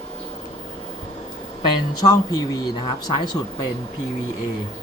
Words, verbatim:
เป็นช่อง พี วี นะครับซ้ายสุดเป็น พี วี เอ